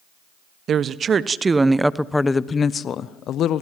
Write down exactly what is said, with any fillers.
There was a church, too, on the upper part of the peninsula, a little